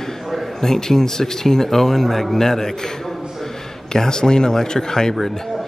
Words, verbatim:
nineteen sixteen Owen Magnetic gasoline electric hybrid.